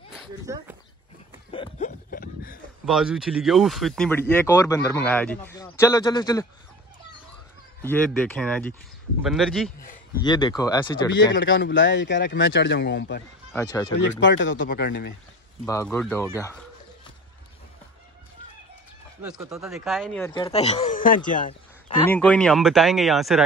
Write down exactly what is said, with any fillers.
बाजू छिली गया। उफ इतनी बड़ी। एक और बंदर मंगाया जी। चलो चलो चलो। ये देखें ना जी बंदर जी, ये देखो ऐसे चढ़ते हैं। एक लड़का ने बुलाया, ये कह रहा है कि मैं चढ़ जाऊंगा ऊपर। अच्छा अच्छा, तो ये एक्सपर्ट है तो पकड़ने में। वाह गुड हो गया। मैं उसको तोता दिखाया नहीं और चढ़ता है। नहीं कोई नहीं, हम बताएंगे यहाँ से।